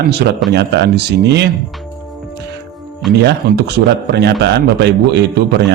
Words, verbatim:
Surat pernyataan di sini. Ini ya untuk surat pernyataan Bapak Ibu, yaitu pernyataan